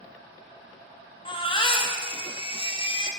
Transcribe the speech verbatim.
(no speech)